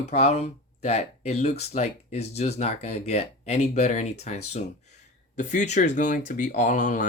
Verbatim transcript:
The problem that it looks like is just not going to get any better anytime soon. The future is going to be all online.